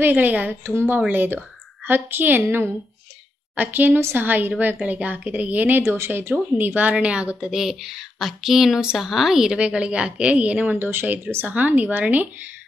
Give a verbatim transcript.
ಇರುವೆಗಳಿಗೆ ತುಂಬ ಒಳ್ಳೆಯದು. ಅಕ್ಕಿಯನ್ನು ಅಕ್ಕಿಯನ್ನು ಸಹ ಇರುವೆಗಳಿಗೆ ಹಾಕಿದರೆ ಏನೇ ದೋಷ ಇದ್ದರೂ ನಿವಾರಣೆ ಆಗುತ್ತದೆ. ಅಕ್ಕಿಯನ್ನು ಸಹ ಇರುವೆಗಳಿಗೆ ಹಾಕಿ ಏನೇ ಒಂದು ದೋಷ ಇದ್ದರೂ ಸಹ ನಿವಾರಣೆ